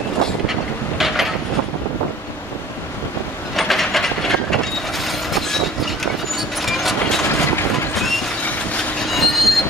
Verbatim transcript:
(no speech)